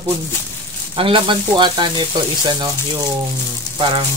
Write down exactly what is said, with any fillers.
Pundi. Ang laman po ata nito is ano, yung parang